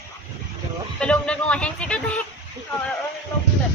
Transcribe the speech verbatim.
ไปลงเด็กน้อยแห้งสิก็แตกเออลงเด็ก